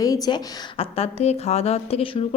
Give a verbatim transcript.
হয়েছে। আর তার থেকে খাওয়া দাওয়ার থেকে শুরু করে